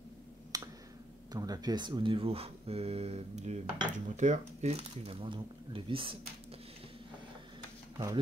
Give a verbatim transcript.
donc la pièce au niveau euh, du, du moteur et évidemment donc les vis. Alors,